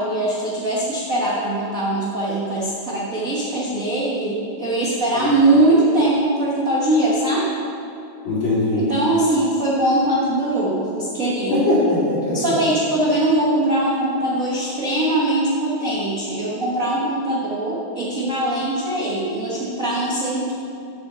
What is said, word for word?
E se eu tivesse que esperar para montar umas com as características dele, eu ia esperar muito tempo para juntar o dinheiro, sabe? Entendi. Então, assim, foi bom enquanto durou. Eles queriam. Só que, tipo, eu também não vou comprar um computador extremamente potente. Eu vou comprar um computador equivalente a ele, para não ser